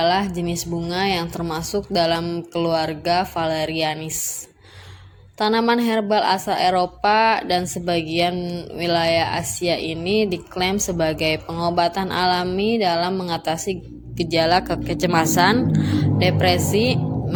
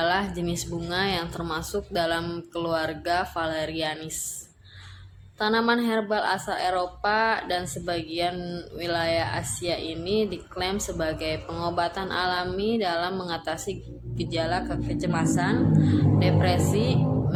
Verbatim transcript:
adalah jenis bunga yang termasuk dalam keluarga Valerianis. Tanaman herbal asal Eropa dan sebagian wilayah Asia ini diklaim sebagai pengobatan alami dalam mengatasi gejala kecemasan, depresi,